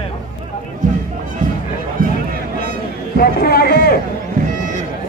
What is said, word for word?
सबसे आगे